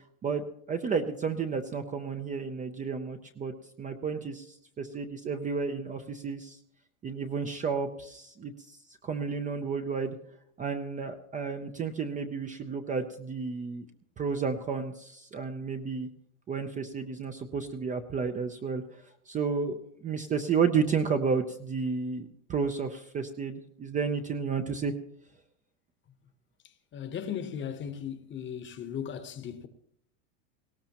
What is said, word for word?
But I feel like it's something that's not common here in Nigeria much. But my point is, first aid is everywhere in offices, in even shops. It's commonly known worldwide. And uh, I'm thinking maybe we should look at the pros and cons, and maybe when first aid is not supposed to be applied as well. So, mister C, what do you think about the pros of first aid? Is there anything you want to say? Uh, definitely, I think he, he should look at the